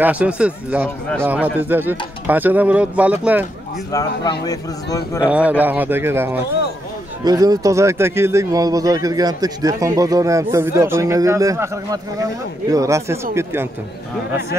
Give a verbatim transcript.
Yaxshimisiz? Rahmat sizlarga. Qanchadan bo'lyapti baliqlar? Sizlarni bilan efirsiz doim ko'ramiz. Ha, rahmat aka, rahmat. O'zimiz tozalikda keldik, bozor kirgandik, dehqon bozorini ham video qilinglar dedilar. Yo'q, Rossiya chiqib ketgandim. Rossiya